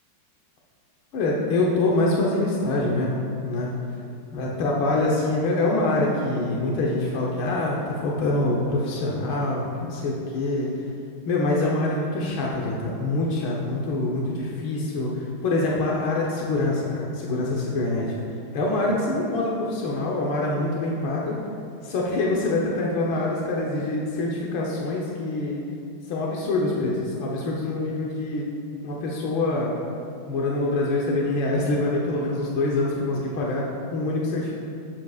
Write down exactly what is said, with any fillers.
Olha, eu tô mais fazendo estágio mesmo, né? Eh, trabalho assim é é uma área que muita gente fala que ah, tá faltando profissional, que não sei o quê. Meu, mas é uma área muito chata de entrar, muito chata, muito, muito difícil. Por exemplo, a a área de segurança, cara, segurança da cibernética. É uma área que você não manda profissional, é uma área muito bem paga. Só que aí você vai tentar entrar na área, os caras exigem certificações que são absurdas para eles. São absurdos no nível de uma pessoa morando no Brasil recebendo em reais levaria pelo menos uns dois anos para conseguir pagar um único certificado.